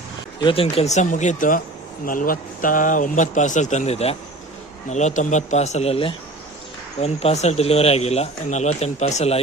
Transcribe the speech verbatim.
ಇವತ್ತಿನ ಕೆಲಸ ಮುಗೀತು. ನಲ್ವತ್ತ ಒಂಬತ್ತು ಪಾರ್ಸಲ್ ತಂದಿದೆ. ನಲ್ವತ್ತೊಂಬತ್ತು ಪಾರ್ಸಲಲ್ಲಿ ಒಂದು ಪಾರ್ಸಲ್ ಡೆಲಿವರಿ ಆಗಿಲ್ಲ, ನಲ್ವತ್ತೆಂಟು ಪಾರ್ಸಲ್ ಆಗಿ